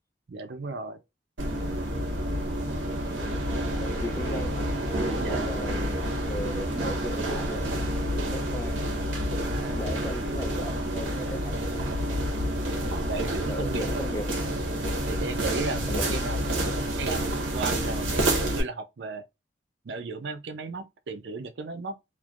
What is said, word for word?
Dạ đúng rồi. Thì cái này dạ rồi, ờ, một cái là rất là để vẫn là chọn một cái thành để chuyển công việc công việc thì em nghĩ rằng một cái học cái quan trọng như là học về bảo dưỡng mấy cái máy móc, tìm hiểu những cái máy móc